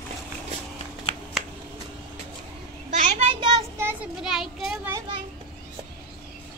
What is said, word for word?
Bye bye दोस्तों, subscribe करो, bye bye.